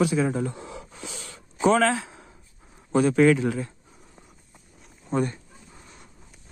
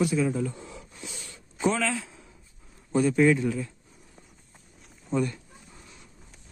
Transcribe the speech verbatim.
ऊपर से गला डालो। कौन है? वो दे पेड़ हिल रहे, वो दे।